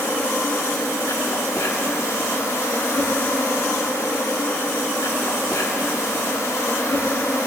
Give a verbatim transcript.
(no speech)